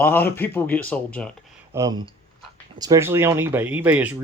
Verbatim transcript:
A lot of people get sold junk, um, especially on eBay. eBay is